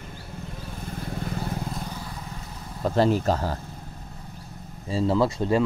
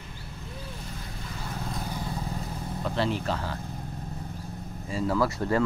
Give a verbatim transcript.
पता नहीं कहाँ नमक सुलेमान